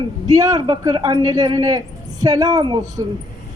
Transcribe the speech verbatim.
Diyarbakır annelerine selam olsun.